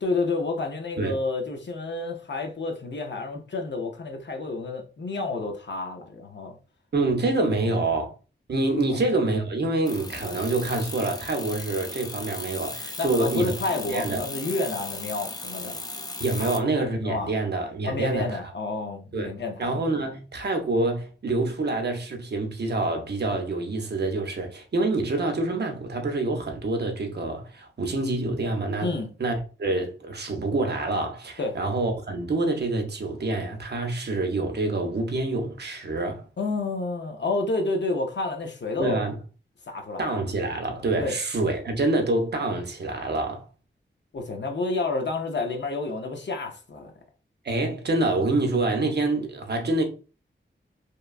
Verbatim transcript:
对对对，我感觉那对，个就是新闻还播的挺厉害，然后震的我看那个泰国有个庙都塌了，然后嗯，这个没有，你你这个哦，没有，因为你可能就看错了，泰国是这方面没有，那可能不是就你们泰国，可能缅甸的是越南的庙什么的，也没有，那个是缅是吧？甸的，啊，缅甸的缅甸的塔。哦，缅对，甸塔，然后呢，泰国流出来的视频比较比较有意思的就是，因为你知道，就是曼谷它不是有很多的这个五星级酒店嘛，那嗯，那呃数不过来了。对，然后很多的这个酒店呀，它是有这个无边泳池，嗯，哦，对对对，我看了，那水都对吧？洒出来了，荡起来了，对，对，水真的都荡起来了。哇塞，那不要是当时在里面游泳，那不吓死了得。哎，真的，我跟你说啊，那天还真的